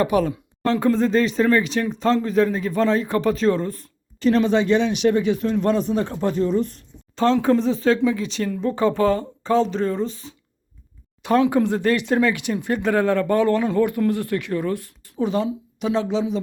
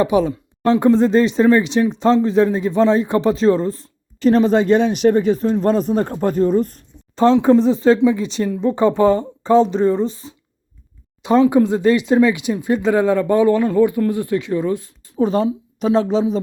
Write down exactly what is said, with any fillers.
yapalım. Tankımızı değiştirmek için tank üzerindeki vanayı kapatıyoruz. Makinemize gelen şebeke suyun vanasını da kapatıyoruz. Tankımızı sökmek için bu kapağı kaldırıyoruz. Tankımızı değiştirmek için filtrelere bağlı olan hortumumuzu söküyoruz. Buradan tırnaklarımızla